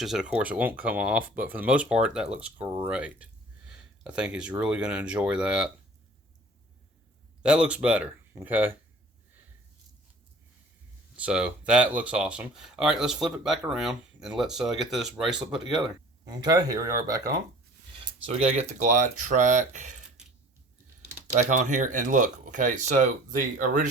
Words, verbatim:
Just that, of course, it won't come off, but for the most part, that looks great. I think he's really going to enjoy that. That looks better, okay? So that looks awesome. All right, let's flip it back around and let's uh, get this bracelet put together. Okay, here we are back on. So we got to get the Glide Track back on here. And look, okay, so the original